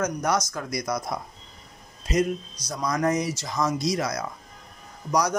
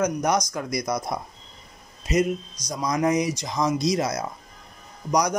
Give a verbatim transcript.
अंदाज कर देता था। फिर ज़माना-ए जहांगीर आया। बादशाह